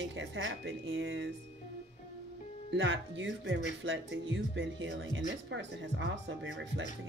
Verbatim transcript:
think has happened is not you've been reflecting, you've been healing, and this person has also been reflecting